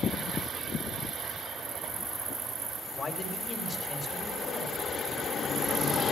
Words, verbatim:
Why did the Indians transfer?